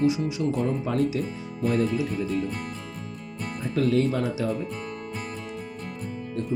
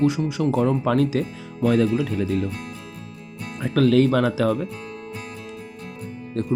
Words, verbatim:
কুসুম কুসুম গরম পানিতে ময়দাগুলো ঢেলে দিল। একটা লেই বানাতে হবে। দেখুন